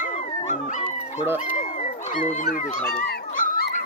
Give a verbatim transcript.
थोड़ा क्लोजली दिखा दो।